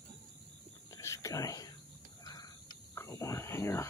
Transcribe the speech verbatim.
This guy, go on here.